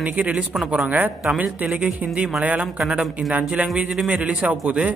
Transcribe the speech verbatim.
இன்னைக்கு ரிலீஸ் பண்ண போறாங்க. தமிழ், தெலுங்கு, ஹிந்தி, மலையாளம், கன்னடம் இந்த அஞ்சு லாங்குவேஜ்லயுமே ரிலீஸ் ஆக போகுது.